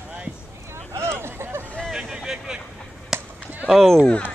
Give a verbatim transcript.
Oh.